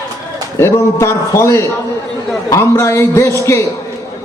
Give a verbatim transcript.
এবং তার ফলে আমরা এই দেশকে